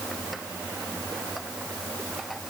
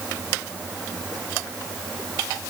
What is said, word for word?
(no speech)